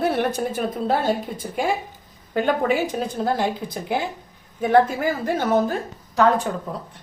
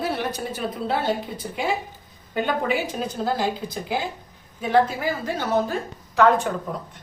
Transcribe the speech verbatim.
நல்லா சின்ன சின்ன துண்டாக நறுக்கி வச்சுருக்கேன். வெள்ளைப்பூடையும் சின்ன சின்னதாக நறுக்கி வச்சுருக்கேன். இது எல்லாத்தையுமே வந்து நம்ம வந்து தாளிச்சு விட போகிறோம்.